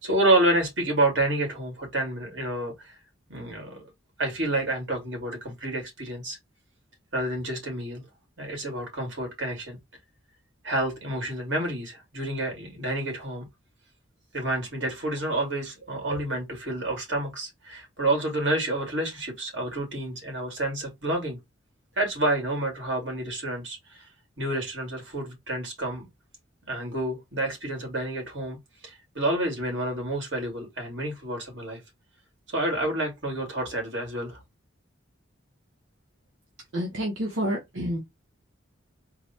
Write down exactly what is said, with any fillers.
So overall, when I speak about dining at home for ten minutes, you know, mm, uh, I feel like I'm talking about a complete experience rather than just a meal. Uh, It's about comfort, connection, health, emotions, and memories. During a, dining at home, reminds me that food is not always uh, only meant to fill our stomachs, but also to nourish our relationships, our routines, and our sense of belonging. That's why no matter how many restaurants, new restaurants, or food trends come and go, the experience of dining at home will always remain one of the most valuable and meaningful parts of my life. So I, I would like to know your thoughts as, as well. Uh, thank you for